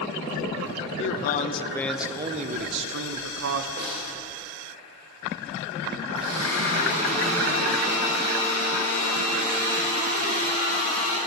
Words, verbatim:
Here, Hans advanced only with extreme precaution.